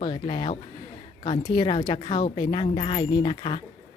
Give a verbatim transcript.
เปิดแล้วก่อนที่เราจะเข้าไปนั่งได้นี่นะคะ